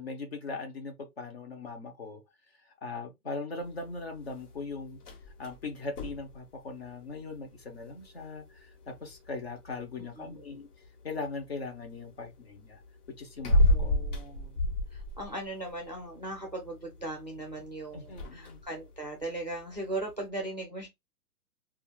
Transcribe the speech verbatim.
Medyo biglaan din yung pagpanaw ng mama ko. Ah, parang na ramdam na ramdam ko yung, um, pighati ng papa ko na ngayon mag-isa na lang siya, tapos kaila cargo niya Mm. kami, kailangan-kailangan niya yung partner niya, which is yung mama ko. Oh. Ang ano naman, ang nakakapagdamdamin naman yung Mm. kanta. Talagang siguro 'pag narinig mo siya